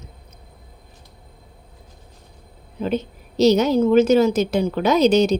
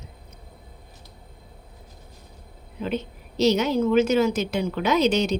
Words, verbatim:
ನೋಡಿ. ಈಗ ಇನ್ನು ಉಳಿದಿರುವಂಥ ಹಿಟ್ಟನ್ನು ಕೂಡ ಇದೇ ರೀತಿ